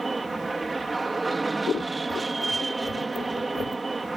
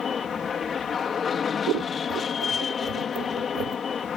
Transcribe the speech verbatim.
(no speech)